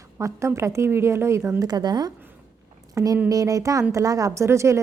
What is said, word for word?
మొత్తం ప్రతి వీడియోలో ఇది ఉంది కదా, నేను నేనైతే అంతలాగా అబ్జర్వ్ చేయలేదు.